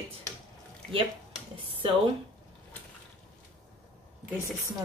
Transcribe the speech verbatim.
Yep, so this is not